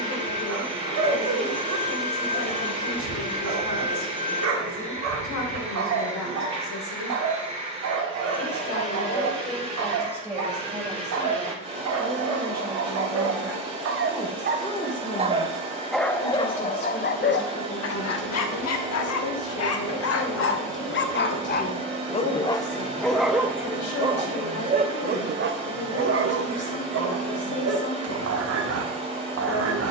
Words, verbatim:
Talking about romance Cecily, it's funny, I don't think I could stay this late on a Sunday. I really enjoy going out with Wait, what is her name? Just a sweet person who brings you together. I suppose she's a bit crazy, but you don't want her to be silly. Make sure she has a plan. And then after you see her, you say something.